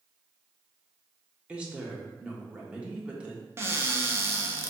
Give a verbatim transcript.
Is there no remedy but the